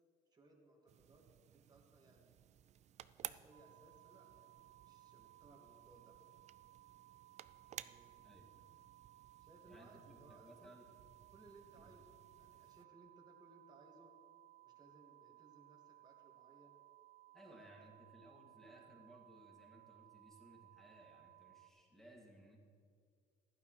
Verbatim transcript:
شوية معتقدات انت اصلا يعني اي اساس لا مش مقتنع بالموضوع ده. ايوه شايف يعني انت مثلا كل اللي انت عايزه، يعني شايف ان انت تاكل اللي انت عايزه، مش لازم تلزم نفسك باكل معين. ايوه يعني انت في الاول وفي الاخر برضو زي ما انت قلت دي سنة الحياة، يعني انت مش لازم ان